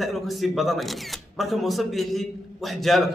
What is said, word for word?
inuu ka sii badanayo marka Muuse Biixi wax jaalo